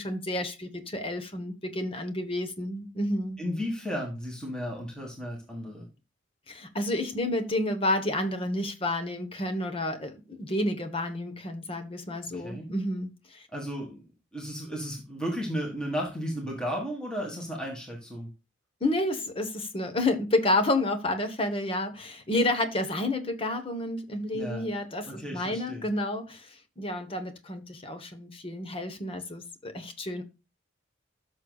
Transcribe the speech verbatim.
schon sehr spirituell von Beginn an gewesen. Mhm. Inwiefern siehst du mehr und hörst mehr als andere? Also, ich nehme Dinge wahr, die andere nicht wahrnehmen können oder, äh, wenige wahrnehmen können, sagen wir's mal so. Okay. Mhm. Also, ist es ist es wirklich 'ne 'ne nachgewiesene Begabung oder ist das 'ne Einschätzung? Ne, es es ist 'ne Begabung auf alle Fälle, ja. Jeder hat ja seine Begabungen im Leben Ja, hier. Das ist okay, ich meine, verstehe. genau. Ja, und damit konnte ich auch schon vielen helfen. Also, ist echt schön.